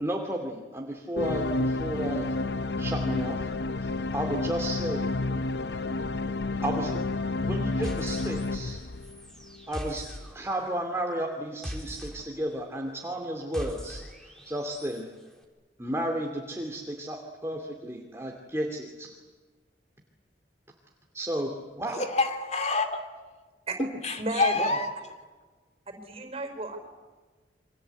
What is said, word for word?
No problem. And before I, before I shut my mouth, I would just say, I was, when you put the sticks, I was, how do I marry up these two sticks together? And Tanya's words just then married the two sticks up perfectly. I get it. So, wow. Yeah. Man, and do you know what?